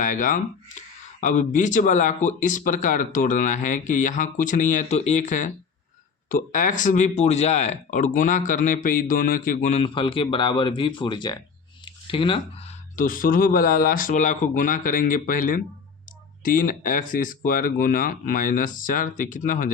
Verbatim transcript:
आएगा। अब बीच वाला को इस प्रकार तोड़ना है कि यहाँ कुछ नहीं है तो एक है, तो x भी पुर जाए और गुना करने पे ये दोनों के गुणनफल के बराबर भी पुर जाए, ठीक ना। तो शुरू वाला लास्ट वाला को गुना करेंगे पहले, तीन एक्स स्क्वायर गुना माइनस चार, तो कितना हो जाए